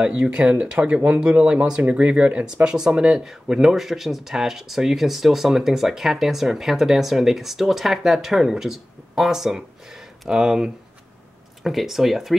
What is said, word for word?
Uh, you can target one Lunalight monster in your graveyard and special summon it with no restrictions attached, so you can still summon things like Cat Dancer and Panther Dancer, and they can still attack that turn, which is awesome. Um, okay, so yeah, three